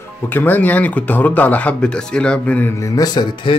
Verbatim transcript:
وكمان يعني كنت هرد على حبة اسئلة من اللي الناس سألتها